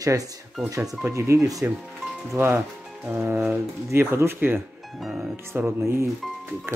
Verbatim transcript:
Часть, получается, поделили всем. Два, э, две подушки э, кислородные и